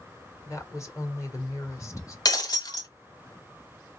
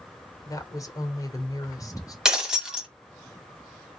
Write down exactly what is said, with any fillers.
That was only the merest